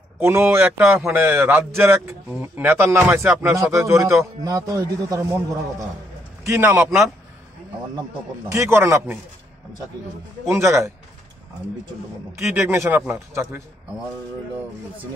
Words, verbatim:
কোনো একটা মানে রাজ্যের এক নেতার নাম আছে আপনার সাথে জড়িত? না তো, এটি তো তার মন করা কথা। কি নাম আপনার? আমার নাম তপন। কি করেন আপনি? আমি চাকরি করি। কোন জায়গায়? আমি বিচন্দ্র। কি ডেগনেশন আপনার চাকরির? আমার হলো